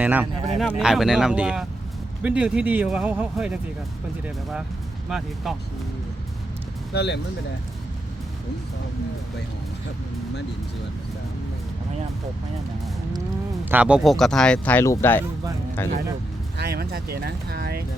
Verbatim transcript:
แนะนำอายเป็นแนะนำดีเป็นเรื่องที่ดีเพราะว่าเขาเขาเฮ้ยจังสิครับเป็นสิได้แบบว่ามาถึงต้องแล้วเหลี่ยมมันเป็นไงผมไปหองครับมาดินสวนพยายามพกพยายามถ้าบ่พกก็ถ่ายถ่ายรูปได้ถ่ายรูปถ่ายมันชัดเจนนะถ่าย